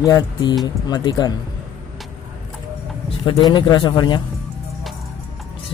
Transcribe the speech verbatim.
ya dimatikan. Seperti ini crossovernya.